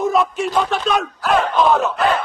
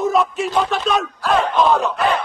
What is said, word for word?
Rocky Matador, é hora, é